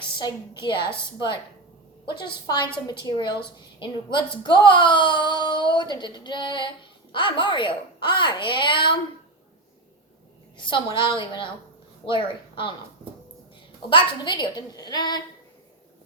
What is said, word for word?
I guess, but we'll just find some materials and let's go. Da, da, da, da. I'm Mario. I am someone, I don't even know. Larry, I don't know. Well, back to the video. Da, da, da, da.